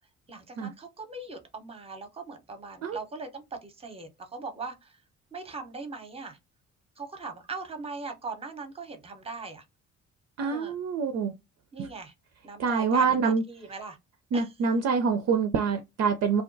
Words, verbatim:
หลังจากค่นั้นเะ ขาก็ไม่หยุดเอามา แล้วก็เหมือนประมาณ อ้าว! เราก็เลยต้องปฏิเสธ เราก็บอกว่า "ไม่ทำได้ไหมอะ?" เขาก็ถามว่า "อ้าว ทำไมอะ ก่อนหน้านั้นก็เห็นทำได้อะ" เออ้าว! อ นี่ไง น้กำลใจายว่กลาายเป็นหน้น้าที่ไหมล่ะ? ำ น น้ำใจของคุณกลาย กลายเป็น ว